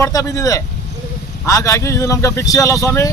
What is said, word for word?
ಹೊಡೆತ ಬಿದ್ದಿದೆ. ಹಾಗಾಗಿ ಇದು ನಮ್ಗೆ ಭಿಕ್ಷೆ ಅಲ್ಲ ಸ್ವಾಮಿ.